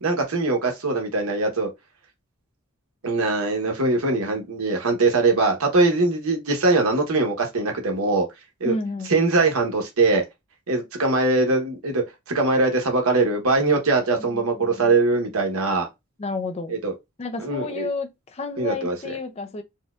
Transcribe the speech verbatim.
なんか罪を犯しそうだみたいなやつを、な、なふうに、ふうに判に判定されれば、たとえじじ実際には何の罪も犯していなくても、えっと、うんうん。潜在犯として、えっと、捕まえる、えっと、捕まえられて裁かれる、場合によっては、じゃあそのまま殺されるみたいな、なるほど。えっと、なんかうそん、ういえ、う犯ふうになって罪っますね。ていうか、そういう